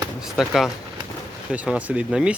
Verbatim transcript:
Ось така. Щось вона сидить на місці.